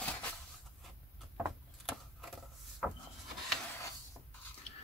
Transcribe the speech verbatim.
(no speech)